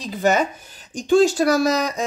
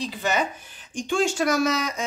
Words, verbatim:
igwę. I tu jeszcze mamy